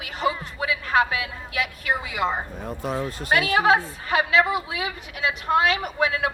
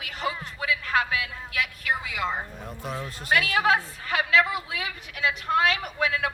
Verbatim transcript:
we hoped wouldn't happen, yet here we are. Many of us have never lived in a time when an